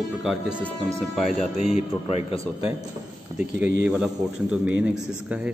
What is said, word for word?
दो प्रकार के सिस्टम्स में पाए जाते हैं, ये हिट्रोट्राइकस होता है। देखिएगा ये वाला पोर्शन जो मेन एक्सिस का है